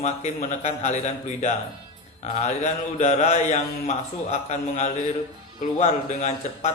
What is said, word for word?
semakin menekan aliran fluida. Nah, aliran udara yang masuk akan mengalir keluar dengan cepat